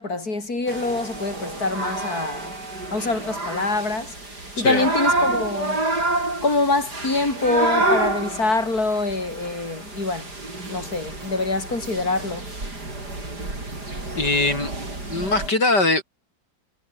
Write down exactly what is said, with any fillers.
por así decirlo, se puede prestar más a, a usar otras palabras. Y sí. también tienes como, como más tiempo para revisarlo eh, eh, y bueno, no sé, deberías considerarlo. Y más que nada de